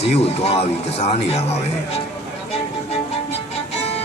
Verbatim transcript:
ဈေးကိုတွားပြီးကစားနေတာပါပဲ